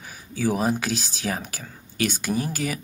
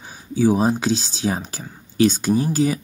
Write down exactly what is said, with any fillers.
Иоанн Крестьянкин из книги